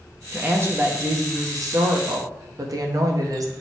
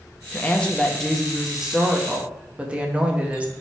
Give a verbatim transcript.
To answer that, Jesus is historical, but the Anointed is